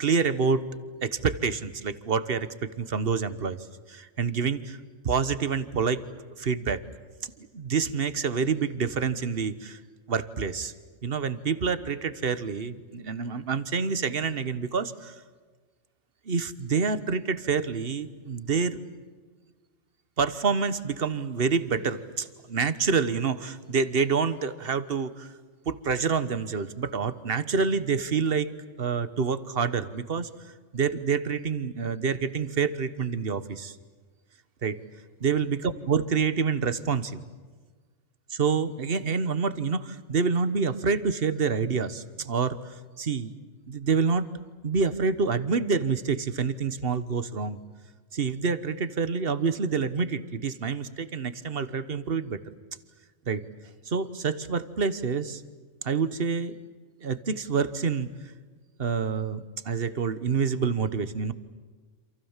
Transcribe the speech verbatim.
clear about expectations, like what we are expecting from those employees, and giving positive and polite feedback. This makes a very big difference in the workplace. You know, when people are treated fairly, and i'm, I'm saying this again and again, because if they are treated fairly, their performance become very better naturally. You know, they they don't have to put pressure on themselves, but naturally they feel like uh, to work harder, because they're they're treating uh, they're getting fair treatment in the office, right? They will become more creative and responsive. So again, and one more thing, you know, they will not be afraid to share their ideas, or see, they will not be afraid to admit their mistakes if anything small goes wrong. See, if they are treated fairly, obviously they'll admit it. It is my mistake, and next time I'll try to improve it better, right? So such workplaces, I would say, ethics works in uh, as I told, invisible motivation. You know,